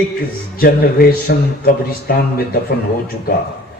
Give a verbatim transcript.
एक जनरेशन कब्रिस्तान में दफन हो चुका।